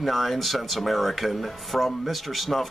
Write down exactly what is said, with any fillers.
nine cents American from Mister Snuff.